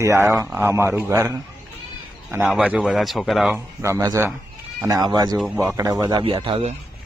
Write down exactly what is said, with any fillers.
આવ્યો આ મારું ઘર અને આ બાજુ બધા છોકરાઓ રમે છે અને આ બાજુ બોકડા બધા બેઠા છે.